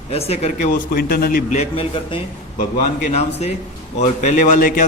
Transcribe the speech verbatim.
ऐसे करके वो उसको इंटरनली ब्लैकमेल करते हैं भगवान के नाम से। और पहले वाले क्या